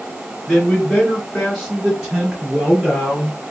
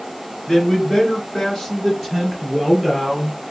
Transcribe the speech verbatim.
Then we'd better fasten the tent well down